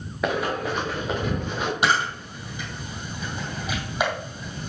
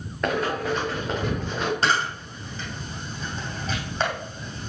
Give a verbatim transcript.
(no speech)